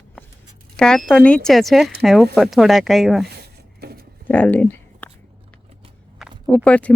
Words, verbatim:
car તો નીચે છે, ઉપર થોડાક આવ્યા ચાલીને ઉપરથી